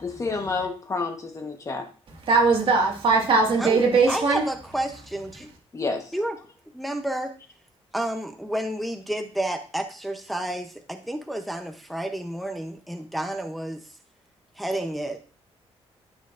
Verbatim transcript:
The C M O prompt is in the chat. That was the five thousand database I one? I have a question. Yes. Do you remember um, when we did that exercise, I think it was on a Friday morning, and Donna was heading it.